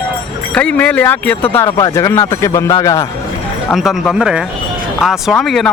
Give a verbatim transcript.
ಕೈ ಮೇಲೆ ಯಾಕೆ ಎತ್ತುತ್ತಾರಪ್ಪ ಜಗನ್ನಾಥಕ್ಕೆ ಬಂದಾಗ ಅಂತಂತಂದರೆ ಆ ಸ್ವಾಮಿಗೆ ನಾವು